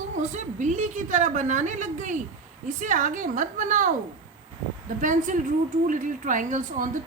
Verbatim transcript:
तुम उसे बिल्ली की तरह बनाने लग गई, इसे आगे मत बनाओ। The pencil drew two little triangles on the